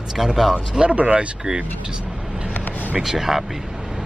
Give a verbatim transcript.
It's got a balance. A little bit of ice cream just makes you happy.